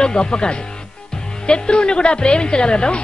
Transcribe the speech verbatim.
గొప్ప కాదు, శత్రువుని కూడా ప్రేమించగలగడం